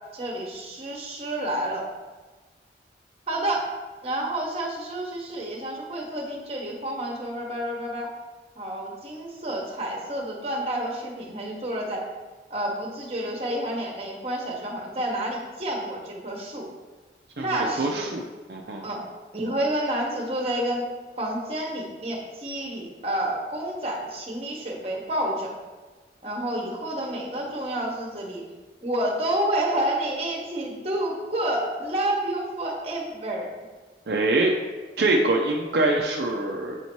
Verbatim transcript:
这里诗诗来了。好的，然后像是休息室，也像是会客厅，这里花环球，叭叭叭叭叭。好，金色、彩色的缎带和饰品，它就坐落在，呃，不自觉流下一行眼泪。忽然想上好像在哪里见过这棵树。那是，嗯，你和一个男子坐在一个房间里面，记忆里，呃，公仔、行李水杯抱着，然后以后的每个重要日子里，我都会和你一起度过 ，Love you forever。哎，这个应该是